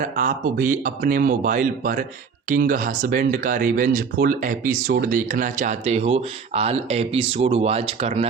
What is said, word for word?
आप भी अपने मोबाइल पर किंग हस्बैंड का रिवेंज फुल एपिसोड देखना चाहते हो, ऑल एपिसोड वॉच करना